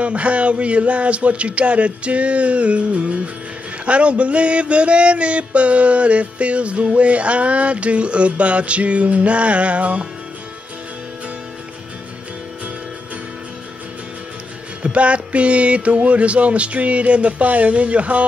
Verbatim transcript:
Somehow realize what you gotta do. I don't believe that anybody feels the way I do about you now. The backbeat, the wood is on the street, and the fire in your heart.